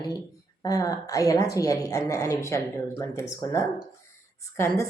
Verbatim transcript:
ఎలా చేయాలి అన్న అనే విషయాలు ఈరోజు మనం తెలుసుకుందాం. స్కంద